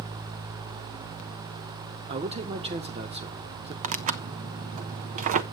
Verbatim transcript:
I will take my chance of that, sir.